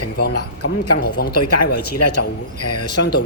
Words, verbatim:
情況啦。咁更何況對街位置咧就誒、呃、相對